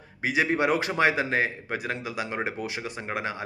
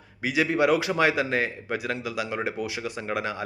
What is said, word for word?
B J P പരോക്ഷമായി തന്നെ ബജ്രംഗ് ദൾ തങ്ങളുടെ പോഷക സംഘടന